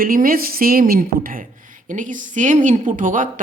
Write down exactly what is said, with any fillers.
में same input है, यानी कि सेम इनपुट होगा